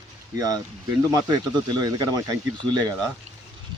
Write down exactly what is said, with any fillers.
ఇక బెండు మాత్రం ఎట్లతో తెలియదు, ఎందుకంటే మన కంకి చూలే కదా.